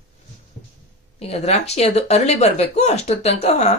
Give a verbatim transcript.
ಈಗ ದ್ರಾಕ್ಷಿ ಅದು ಅರಳಿ ಬರಬೇಕು. ಅಷ್ಟರ ತನಕ